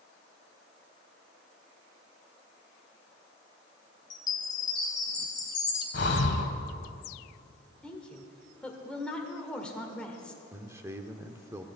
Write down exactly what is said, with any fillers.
Thank you, but will not your horse want rest? Unshaven and filthy.